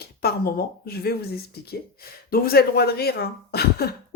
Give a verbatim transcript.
par moment, je vais vous expliquer. Donc vous avez le droit de rire, hein.